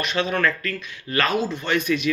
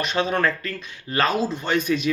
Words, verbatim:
অসাধারণ acting, loud ভয়েসে যে